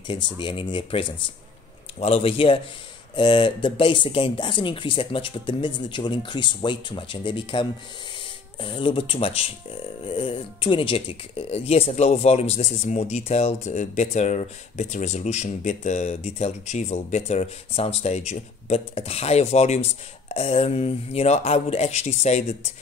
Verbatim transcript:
intensity and in their presence. While over here, uh, the base again doesn't increase that much, but the mids and the treble increase way too much, and they become a little bit too much, uh, too energetic. Uh, yes, at lower volumes this is more detailed, uh, better better resolution, better detailed retrieval, better soundstage, but at higher volumes, um, you know, I would actually say that